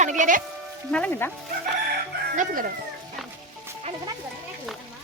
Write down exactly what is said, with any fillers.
Mana dia deh? Malang enggak? Enggak juga dong. Ada mana juga?